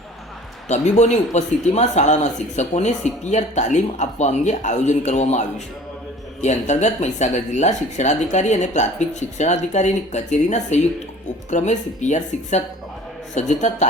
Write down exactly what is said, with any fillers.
તબીબોની ઉપસ્થિતિમાં શાળાના શિક્ષકોને સીપીઆર તાલીમ આપવા અંગે આયોજન કરવામાં આવ્યું છે. તે અંતર્ગત મહીસાગર જિલ્લા શિક્ષણાધિકારી અને પ્રાથમિક શિક્ષણાધિકારીની કચેરીના સંયુક્ત ઉપક્રમે સીપીઆર શિક્ષક સજ્જતા